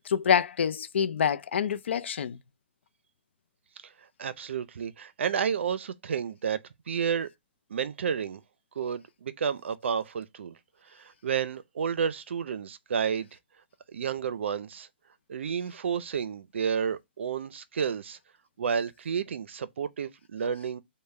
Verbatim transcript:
through practice, feedback, and reflection. Absolutely. And I also think that peer mentoring could become a powerful tool when older students guide younger ones, reinforcing their own skills while creating supportive learning.